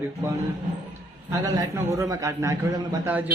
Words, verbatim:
પણ આગળ લાઈટનો ગોરો મેં કાઢ નાખ્યો તમને બતાવજો.